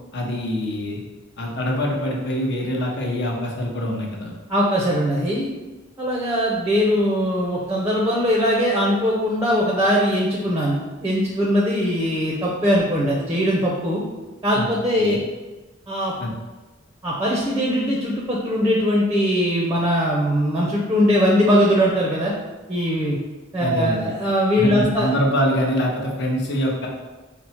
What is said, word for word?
అది ఆ తడబాటు పడిపోయి వేరేలాగా అయ్యే అవకాశాలు కూడా ఉన్నాయి కదా! అవకాశాలున్నాయి. అలాగా నేను ఒక సందర్భంలో ఇలాగే అనుకోకుండా ఒక దారి ఎంచుకున్నాను. ఎంచుకున్నది తప్పే అనుకోండి. అది చేయడం తప్పు. కాకపోతే ఓకే. ఆహ్, అన్ ఆ పరిస్థితి ఏంటంటే చుట్టుపక్కల ఉండేటువంటి మన మన చుట్టూ ఉండే వంది మగదులు అంటారు కదా! ఈ ఆహ్, అదే. అదే. ఆహ్, అంటే వీళ్ళంతా సందర్భాలు గాని, లేకపోతే ఫ్రెండ్స్ యొక్క